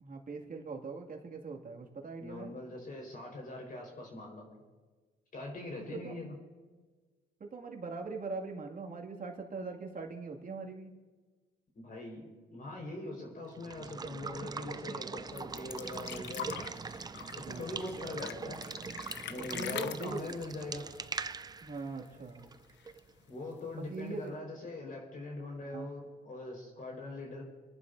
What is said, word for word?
हाँ पे स्केल का होता होगा, कैसे कैसे होता है, कुछ पता आइडिया है? नॉर्मल जैसे साठ हजार के आसपास मान लो, स्टार्टिंग रहती है फिर ना तो ये तो। फिर तो हमारी बराबरी बराबरी मान लो, हमारी भी साठ सत्तर हजार की स्टार्टिंग ही होती है हमारी भी। भाई हाँ यही हो सकता है उसमें, ऐसे तो हम लोग ने भी जैसे पर्सनल चाहिए वगैरह मिल जाएगा, उसमें थोड़ी बहुत क्या रहता है, वो मिल नहीं तो जाएगा तो देखो। हमें मिल जाएगा। हाँ अच्छा। वो तो बस ये डिपेंड कर ये रहा है, जैसे लेफ्टिनेंट बन रहे हो हाँ और स्क्वाड्रन लीडर